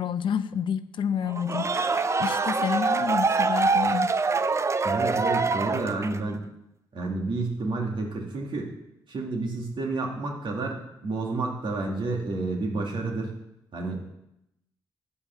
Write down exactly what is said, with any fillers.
olacağım deyip durmuyor muyum? İşte senin var. Evet, evet, doğru yani ben yani bir ihtimal hacker, çünkü şimdi bir sistemi yapmak kadar bozmak da bence e, bir başarıdır. Hani